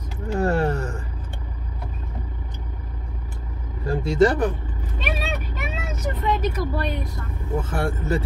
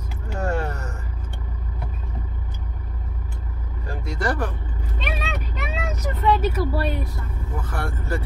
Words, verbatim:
فهمتي دابا؟ يلا يلا نشوف هذيك البلايصه واخا